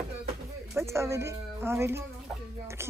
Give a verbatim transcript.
Ouais, toi, Amélie. Amélie.